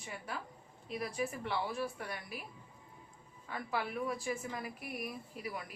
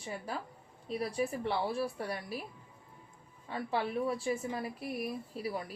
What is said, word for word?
చేద్దాం. ఇది వచ్చేసి బ్లౌజ్ వస్తుందండి. అండ్ పళ్ళు వచ్చేసి మనకి ఇదిగోండి